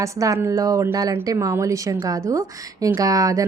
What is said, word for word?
కాసదారంలో ఉండాలంటే మామూలు విషయం కాదు. ఇంకా అదన